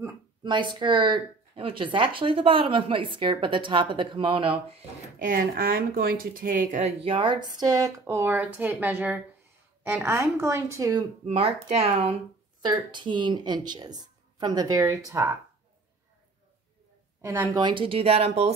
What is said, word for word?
my skirt, which is actually the bottom of my skirt, but the top of the kimono. And I'm going to take a yardstick or a tape measure, and I'm going to mark down thirteen inches from the very top. And I'm going to do that on both